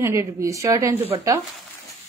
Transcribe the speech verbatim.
hundred rupees shirt and dupatta